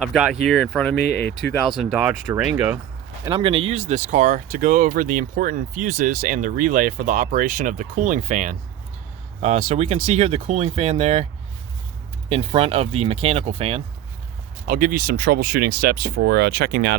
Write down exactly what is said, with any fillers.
I've got here in front of me a two thousand Dodge Durango, and I'm going to use this car to go over the important fuses and the relay for the operation of the cooling fan. Uh, so we can see here the cooling fan there in front of the mechanical fan. I'll give you some troubleshooting steps for uh, checking that